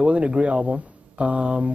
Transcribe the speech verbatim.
It wasn't a great album. Um,